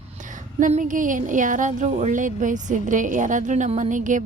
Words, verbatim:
ನಮಗೆ ಏನು ಯಾರಾದರೂ ಒಳ್ಳೇದು ಬಯಸಿದರೆ, ಯಾರಾದರೂ ನಮ್ಮ ಮನೆಗೆ